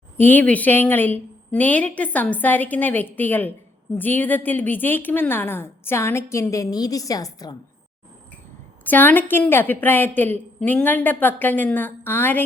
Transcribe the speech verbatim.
ഈ വിഷയങ്ങളിൽ നേരിട്ട് സംസാരിക്കുന്ന വ്യക്തികൾ ജീവിതത്തിൽ വിജയിക്കുമെന്നാണ് ചാണക്യൻ്റെ നീതിശാസ്ത്രം. ചാണക്യൻ്റെ അഭിപ്രായത്തിൽ നിങ്ങളുടെ പക്കൽ നിന്ന് ആരെങ്കിലും